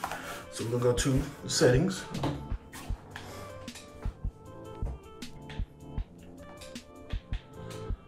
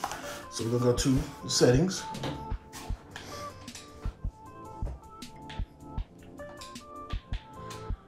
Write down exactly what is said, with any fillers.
So we're gonna go to settings.